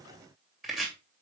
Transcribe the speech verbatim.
(no speech)